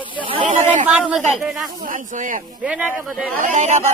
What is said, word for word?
પાઠ મગાય પાંચસો એક બે ના કે બધા